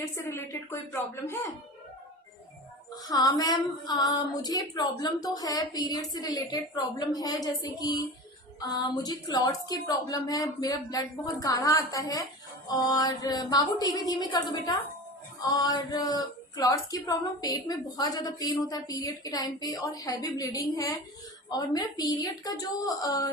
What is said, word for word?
से रिलेटेड कोई प्रॉब्लम है? हाँ मैम, मुझे प्रॉब्लम तो है, पीरियड से रिलेटेड प्रॉब्लम है, जैसे कि आ, मुझे क्लॉट्स की प्रॉब्लम है, मेरा ब्लड बहुत गाढ़ा आता है। और बाबू टीवी धीमे कर दो बेटा। और क्लॉट्स की प्रॉब्लम, पेट में बहुत ज़्यादा पेन होता है पीरियड के टाइम पे, और हैवी ब्लीडिंग है। और मेरा पीरियड का जो आ,